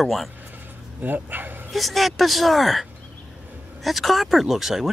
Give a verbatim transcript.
one. Yep. Isn't that bizarre? That's copper, it looks like. What